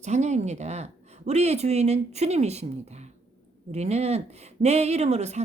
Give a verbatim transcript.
자녀입니다. 우리의 주인은 주님이십니다. 우리는 내 이름으로 사는